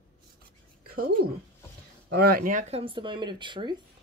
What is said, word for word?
Cool. All right, now comes the moment of truth.